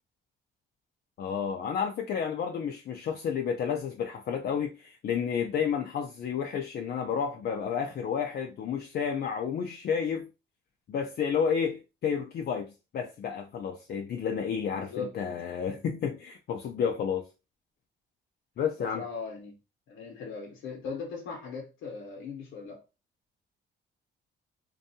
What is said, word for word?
آه، أنا على فكرة يعني برضه مش مش الشخص اللي بيتلذذ بالحفلات أوي، لإن دايمًا حظي وِحِش إن أنا باروح بابقى آخر واحد ومش سامع ومش شايف، بس اللي هو إيه كايروكي vibes بس بقى خلاص، هي دي اللي أنا إيه عارف أنت بالضبط. مبسوط بيها وخلاص. بس يا عم. بصراحة يعني أغانيهم حلوة أوي، بس طب أنت بتسمع حاجات English والّا لأ؟